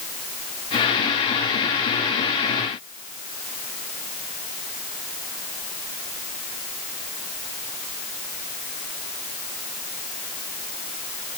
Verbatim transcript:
(no speech)